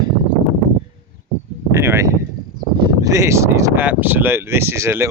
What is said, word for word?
Anyway, this is absolutely, this is a little